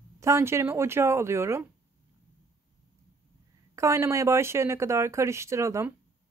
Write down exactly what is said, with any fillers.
Tenceremi ocağa alıyorum. Kaynamaya başlayana kadar karıştıralım.